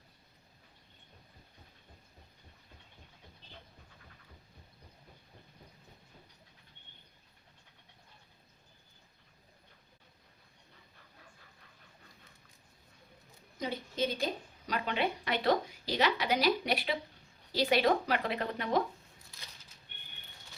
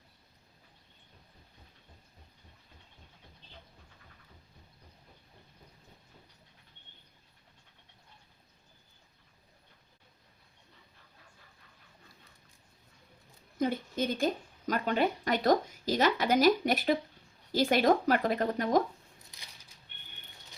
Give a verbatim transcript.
ನೋಡಿ ಈ ರೀತಿ ಮಾಡ್ಕೊಂಡ್ರೆ ಆಯಿತು. ಈಗ ಅದನ್ನೇ ನೆಕ್ಸ್ಟ್ ಈ ಸೈಡು ಮಾಡ್ಕೋಬೇಕಾಗುತ್ತೆ ನಾವು.